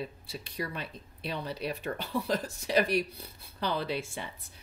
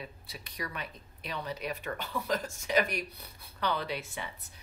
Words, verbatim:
to cure my ailment after all those heavy holiday scents.